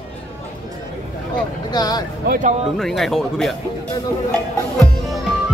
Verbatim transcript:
Đúng là những ngày hội quý vị ạ.